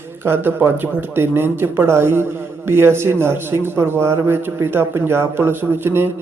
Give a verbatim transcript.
ਕੱਦ ਪੰਜ ਫੁੱਟ ਤਿੰਨ ਇੰਚ, ਪੜ੍ਹਾਈ ਬੀ ਐਸ ਸੀ ਨਰਸਿੰਗ, ਪਰਿਵਾਰ ਵਿੱਚ ਪਿਤਾ ਪੰਜਾਬ ਪੁਲਿਸ ਵਿੱਚ ਨੇ।